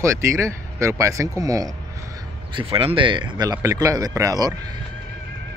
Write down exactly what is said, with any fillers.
de tigre, pero parecen como si fueran de, de la película de Depredador.